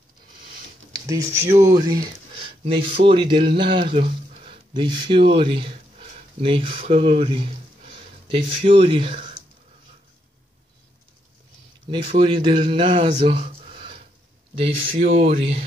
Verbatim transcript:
dei fiori nei fori del naso, dei fiori nei fori, dei fiori nei fori del naso, dei fiori